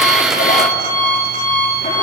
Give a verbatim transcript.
(no speech)